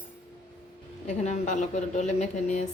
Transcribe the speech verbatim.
এখানে আমি ভালো করে ডলে মেখে নিয়েছি।